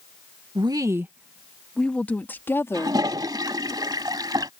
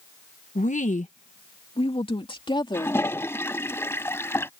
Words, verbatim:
We, we will do it together.